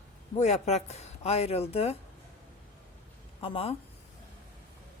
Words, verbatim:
Bu yaprak ayrıldı ama